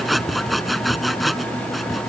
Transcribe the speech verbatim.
(no speech)